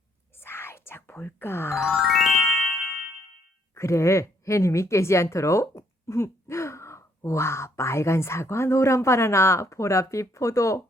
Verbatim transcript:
살짝 볼까? 그래, 해님이 깨지 않도록. 우와, 빨간 사과, 노란 바나나, 보랏빛 포도.